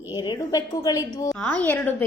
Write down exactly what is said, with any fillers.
ಎರಡು ಬೆಕ್ಕುಗಳಿದ್ವು. ಆ ಎರಡು